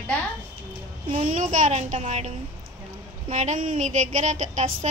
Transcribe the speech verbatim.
మున్ను గారంట madam. Madam మీ దగ్గర టస్సర్